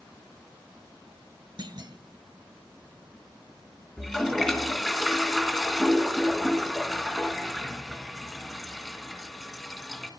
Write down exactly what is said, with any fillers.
(no speech)